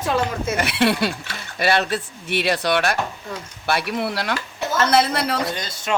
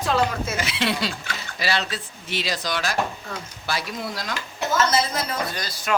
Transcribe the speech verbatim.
ഒരാൾക്ക് ജീരക സോഡ, ബാക്കി മൂന്നെണ്ണം. എന്നാലും തന്നെ